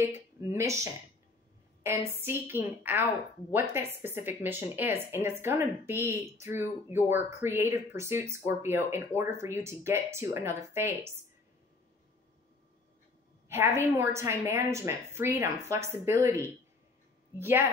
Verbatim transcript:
mission and seeking out what that specific mission is. And it's going to be through your creative pursuit, Scorpio, in order for you to get to another phase. Having more time management, freedom, flexibility. Yes.